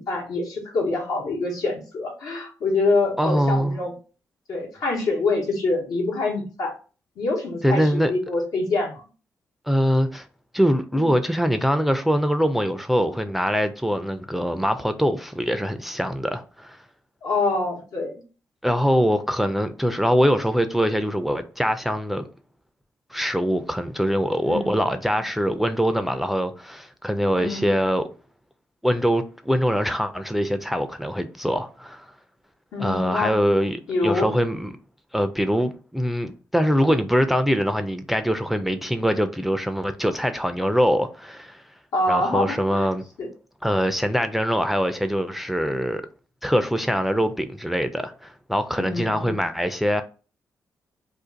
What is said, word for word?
饭也是特别好的一个选择。我觉得呃像我这哦，种对碳水胃就是离不开米饭。你有什么对，菜那那式可以给我推荐吗？呃，就如果就像你刚刚那个说的那个肉末，有时候我会拿来做那个麻婆豆腐，也是很香的。哦，对，然后我可能就是，然后我有时候会做一些就是我家乡的食物，可能就是我我我嗯老家是温州的嘛，然后可能有一嗯些温州温州人常吃的一些菜，我可能会做。嗯，呃，还那有比如有时候会呃，比如嗯，但是如果你不是当地人的话，你应该就是会没听过，就比如什么韭菜炒牛肉，然后啊、什么是呃咸蛋蒸肉，还有一些就是特殊馅料的肉饼之类的，然后可能经常会嗯买一些。